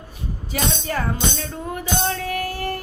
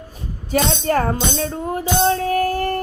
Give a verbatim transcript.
જ્યાં ત્યાં મનડું દોડે